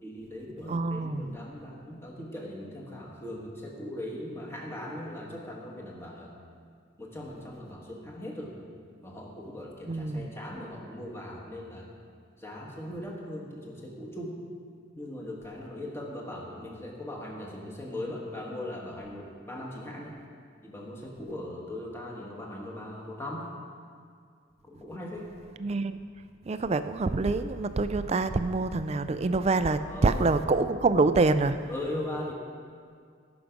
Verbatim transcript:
thì đấy có những cái Ờ. đáng đáng đáng tin cậy để mình tham khảo. Thường những xe cũ đấy mà hãng bán ấy là chắc chắn nó phải đảm bảo là một trăm phần trăm là bảo dưỡng hãng hết rồi, và họ cũng, gọi là, kiểm tra xe Ừm. chán rồi họ mua vào, nên là giá sẽ hơi đắt hơn những chiếc xe cũ chung. Nhưng mà được cái là nó yên tâm và bảo mình sẽ có bảo hành, giả sử như xe mới mà bà mua là bảo hành ba năm chính hãng nhá, thì bà mua xe cũ ở Toyota thì nó bảo hành cho bà một năm, cũng cũng hay phết. Nghe nghe có vẻ cũng hợp lý, nhưng mà Toyota thì mua thằng nào được, Innova là chắc là cũ cũng không đủ tiền rồi. Ờ, Innova thì